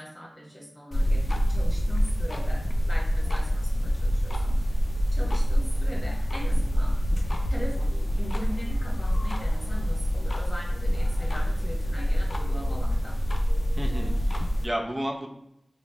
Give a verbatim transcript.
saatler içerisinde onları getirip çalıştığın sürede, belki mesai sırasında çalışıyorsun, çalıştığın sürede en azından telefonun bildirimlerini kapatmayı denesen nasıl olur? Özellikle de Instagram'da, Twitter'dan gelen uygulamalarda. Ya bu, bu